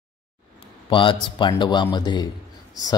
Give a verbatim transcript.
पाच पांडवांमध्ये